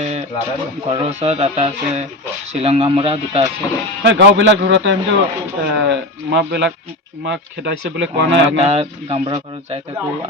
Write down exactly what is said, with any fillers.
ঘৰৰ ওচৰত এটা আছে, শ্ৰীলংগামৰা দুটা আছে। গাঁওবিলাক ঘূৰা টাইমটো মাছবিলাক মাছ খেদাইছে বুলি কোৱা নাই? গাঁওবুঢ়াৰ ঘৰত যাই থাকোঁ।